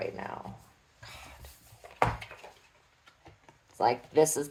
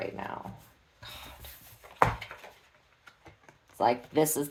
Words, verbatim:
right now. God. It's like this is